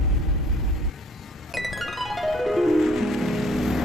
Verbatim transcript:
(no speech)